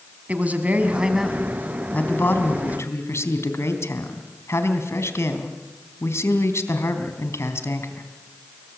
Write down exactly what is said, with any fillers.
It was a very high mountain, at the bottom of which we perceived a great town. Having a fresh gale, we soon reached the harbour and cast anchor.